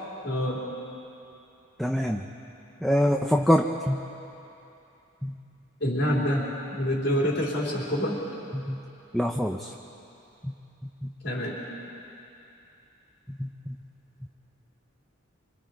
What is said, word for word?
تمام. آه فكرت. اللاعب ده من الدوريات الخمسة الكبرى؟ لا خالص. تمام.